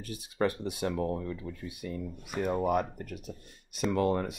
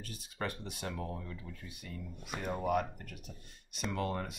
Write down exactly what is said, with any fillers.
just expressed with a symbol, which we've seen see that a lot. It's just a symbol and